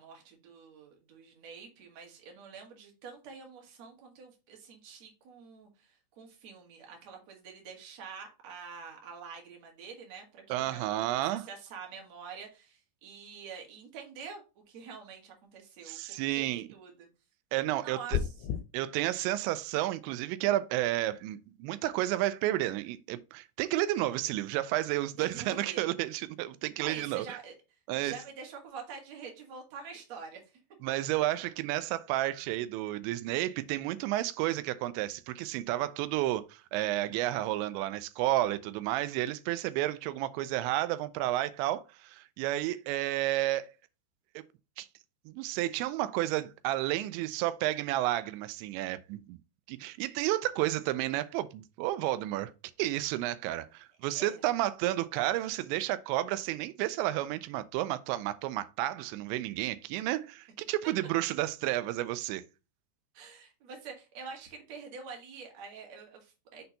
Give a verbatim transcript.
morte do, do Snape, mas eu não lembro de tanta emoção quanto eu, eu senti com, com o filme. Aquela coisa dele deixar a, a lágrima dele, né? Para que o Harry pudesse Aham. acessar a memória e, e entender o que realmente aconteceu, o porquê de Sim. tudo. É, não, eu, te- Nossa. eu tenho a sensação, inclusive, que era é, muita coisa vai perdendo. E, é, tem que ler de novo esse livro. Já faz aí uns dois anos que eu leio de novo. Tem que ler de Aí você novo. já, já Mas, me deixou com vontade de, re- de voltar na história. mas eu acho que nessa parte aí do, do Snape tem muito mais coisa que acontece. Porque, assim, tava tudo, é, a guerra rolando lá na escola e tudo mais, e eles perceberam que tinha alguma coisa errada, vão pra lá e tal. E aí, é, não sei, tinha alguma coisa além de só pegue minha lágrima, assim, é. E, e tem outra coisa também, né? Pô, ô Voldemort, o que que é isso, né, cara? Você tá matando o cara e você deixa a cobra sem nem ver se ela realmente matou, matou, matou matado, você não vê ninguém aqui, né? Que tipo de bruxo das trevas é você? Você, eu acho que ele perdeu ali. é, eu- eu- é,